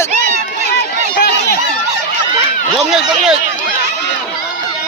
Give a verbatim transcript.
Bangit, bangit.